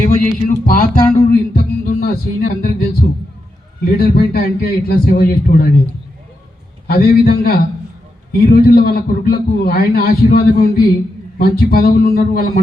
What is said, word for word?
సేవ చేసిండు. పాతాండు ఇంతకుముందు ఉన్న సీనియర్ అందరికి తెలుసు లీడర్ పెయింట్ అంటే ఇట్లా సేవ చేస్తాడు అనేది. అదేవిధంగా ఈ రోజుల్లో వాళ్ళ కొడుకులకు ఆయన ఆశీర్వాదం ఉండి మంచి పదవులు ఉన్నారు. వాళ్ళ